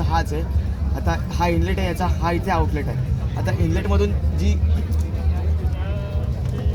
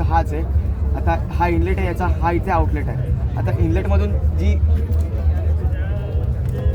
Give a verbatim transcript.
हाच आहे. आता हा इनलेट आहे, याचा हा इथे आउटलेट आहे. आता इनलेटमधून जी